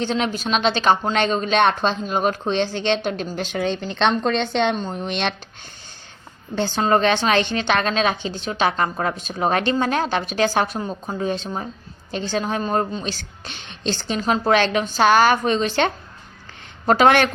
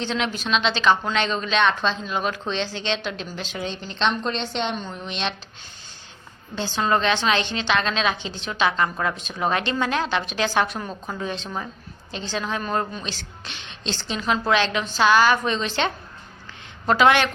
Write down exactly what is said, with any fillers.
কিজনে বিছনা তাতে কাপোৰ নাই গগিলে আঠুৱাখিনিৰ লগত খুই আছেগে তো ডিম্বেশ্বৰে ইপিনি কাম কৰি আছে আৰু ময়ো ইয়াত বেচন লগাই আছো এইখিনি তাৰ কাৰণে ৰাখি দিছো তা কাম কৰাৰ পিছত লগাই দিম মানে তাৰপিছত এ চাওকচোন মুখখন ধুই আছো মই দেখিছে নহয় মোৰ স্কিনখন পুৰা একদম সাফ হৈ গৈছে বৰ্তমানে